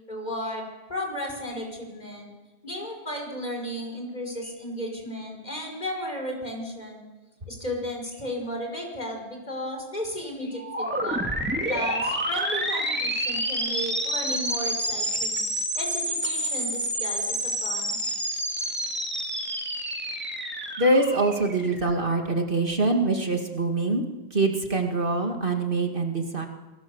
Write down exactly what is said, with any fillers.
reward progress and achievement. Gamified learning increases engagement and memory retention. Students stay motivated because they see immediate feedback. Plus, friendly competition can make learning more exciting. It's education disguised as a fun. There is also digital art education, which is booming. Kids can draw, animate, and design